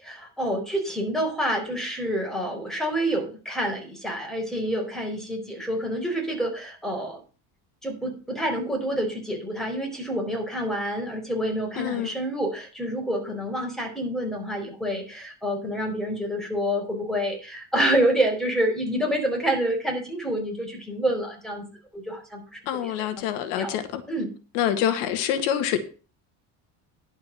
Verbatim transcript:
哦，剧情的话就是，呃，我稍微有看了一下，而且也有看一些解说，可能就是这个，呃，就不不太能过多地去解读它。因为其实我没有看完，而且我也没有看得很嗯。深入，就如果可能妄下定论的话，也会，呃，可能让别人觉得说会不会，有点就是你你都没怎么看得看得清楚，你就去评论了，这样子，我就好像不是特别哦，的，呃，了解了了解了。嗯。那就还是就是